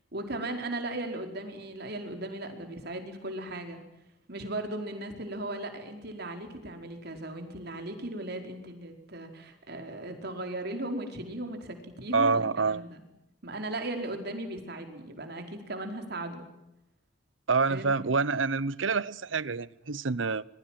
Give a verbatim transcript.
وكمان انا لاقيه اللي قدامي ايه، لاقيه اللي قدامي لا ده بيساعدني في كل حاجه، مش برضو من الناس اللي هو لا انت اللي عليكي تعملي كذا، وانت اللي عليكي الولاد انت اللي ت- آه، تغيري لهم وتشيليهم وتسكتيهم اه اه والكلام ده. ما انا لاقيه اللي قدامي بيساعدني، يبقى انا اكيد كمان هساعده. اه انا فاهم. فاهم؟ وانا انا المشكله بحس حاجه، يعني بحس ان